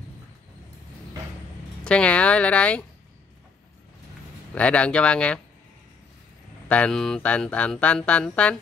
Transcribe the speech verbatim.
Sang Hà ơi, lại đây. Lại đờn cho ba nghe. Tành tành tành tành tành tành.